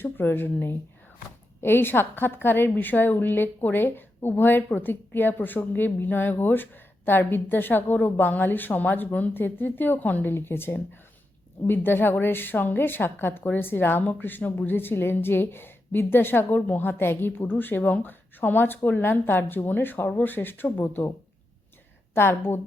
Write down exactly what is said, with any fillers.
কিছু প্রয়োজন নেই। এই সাক্ষাৎকারের বিষয়ে উল্লেখ করে উভয়ের প্রতিক্রিয়া প্রসঙ্গে বিনয় ঘোষ তার বিদ্যাসাগর ও বাঙালি সমাজ গ্রন্থে তৃতীয় খণ্ডে লিখেছেন। বিদ্যাসাগরের সঙ্গে সাক্ষাৎ করে শ্রীরামকৃষ্ণ বুঝেছিলেন যে বিদ্যাসাগর মহাত্যাগী পুরুষ এবং সমাজ কল্যাণ তার জীবনের সর্বশ্রেষ্ঠ ব্রত। তার